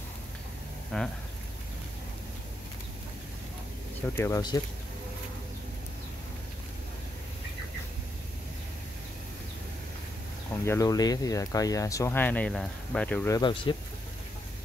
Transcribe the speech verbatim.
Đó. sáu triệu bao ship. Còn Zalo lía thì coi số hai này là ba triệu rưỡi bao ship.